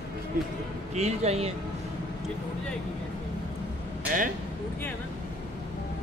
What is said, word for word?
कील चाहिए, ये टूट जाएगी, है टूट गया ना।